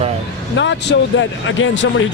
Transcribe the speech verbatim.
Not so that, again, somebody who